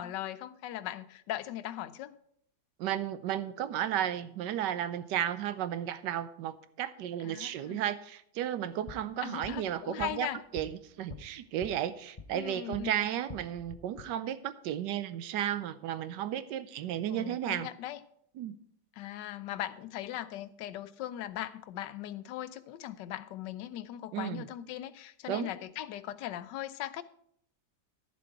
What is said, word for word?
Mở lời không hay là bạn đợi cho người ta hỏi trước? Mình mình có mở lời, mở lời là mình chào thôi và mình gật đầu một cách, gọi là, lịch sự À. thôi, chứ mình cũng hông có hỏi nhiều mà Cũng cũng hông hay dám bắt nha. chuyện, kiểu vậy. Tại vì con Ừm. trai á, mình cũng không biết bắt chuyện nghe làm sao hoặc là mình hông biết cái bạn này nó như thế Ồ, công nào. nhận đấy. Ừm. À, mà bạn cũng thấy là cái cái đối phương là bạn của bạn mình thôi chứ cũng chẳng phải bạn của mình ấy, mình không có quá nhiều Ừm. thông tin ấy, cho nên là Đúng. cái cách đấy có thể là hơi xa cách.